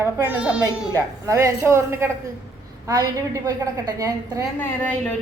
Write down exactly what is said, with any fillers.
അപ്പൊ പെണ്ണ് സമ്മതിക്കൂല. എന്നാ വേഗം ചോറിന് കിടക്ക്, ആവിന്റെ വീട്ടിൽ പോയി കിടക്കട്ടെ. ഞാൻ ഇത്രയും നേരമായില്ലോ